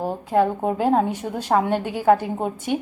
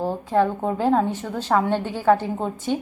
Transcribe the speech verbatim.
তো খেয়াল করবেন আমি শুধু সামনের দিকে কাটিং করছি।